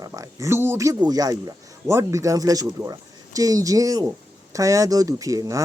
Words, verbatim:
လူအဖြစ်ကိုရယူတာ what become flesh ကိုပြောတာကျင်ချင်းကိုခံရတော့သူဖြစ်ငါ